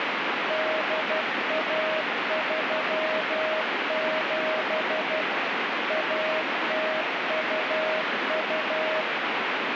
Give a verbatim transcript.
(no speech)